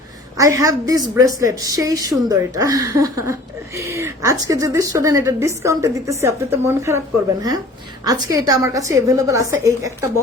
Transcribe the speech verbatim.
I have this bracelet, সেই সুন্দর এটা। আজকে যদি শোনেন এটা ডিসকাউন্টে দিতেছে, আপনি তো মন খারাপ করবেন। হ্যাঁ, আজকে এটা আমার কাছে অ্যাভেলেবল আছে এই একটা